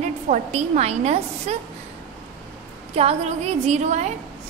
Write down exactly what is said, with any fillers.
hundred forty minus क्या करोगे, zero आए